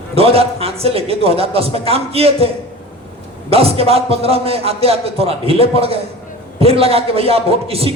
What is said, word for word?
दो हज़ार पाँच से लेके दो हज़ार दस में काम किए थे, दस के बाद पंद्रह में आते आते थोड़ा ढीले पड़ गए, फिर लगा कि भैया वोट किसी